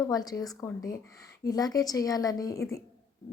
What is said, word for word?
వాళ్ళు చేసుకోండి. ఇలాగే చేయాలని ఇది